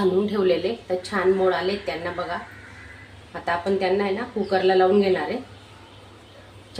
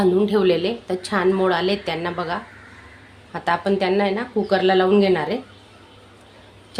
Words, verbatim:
बांधून ठेवलेले तर छान मोड आले त्यांना बघा. आता आपण त्यांना आहे ना कुकरला लावून घेणार आहे.